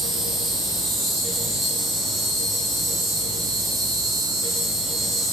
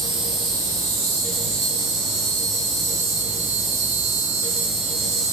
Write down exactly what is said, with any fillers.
(no speech)